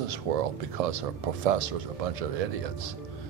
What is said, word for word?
business world because our professors are a bunch of idiots.